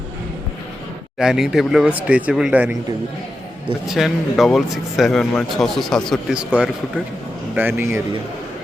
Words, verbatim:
Dining table হবে stretchable dining table দেখছেন, double six seven মানে ছশো সাতষট্টি স্কোয়ার ফুটের ডাইনিং এরিয়া।